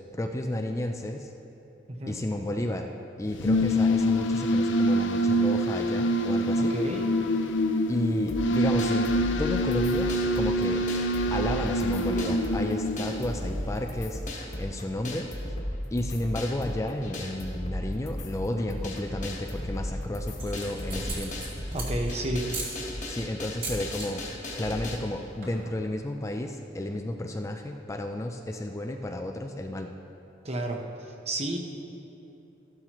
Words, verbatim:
propios nariñenses uh-huh. y Simón Bolívar. Y creo que esa, esa noche se conoce como la Noche Roja allá o algo así. Okay. Y digamos, en todo Colombia como que alaban a Simón Bolívar. Hay estatuas, hay parques en su nombre. Y sin embargo allá en, en Nariño lo odian completamente porque masacró a su pueblo en ese tiempo. Ok, sí. Sí, entonces se ve como, claramente como dentro del mismo país, el mismo personaje, para unos es el bueno y para otros el malo. Claro, sí.